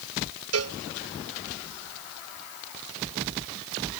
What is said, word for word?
(no speech)